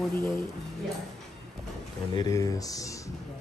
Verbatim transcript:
forty-eight. And it is